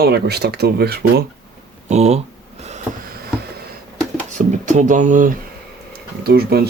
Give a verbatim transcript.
Dobra, jakoś tak to wyszło. O. Sobie to damy. To już będzie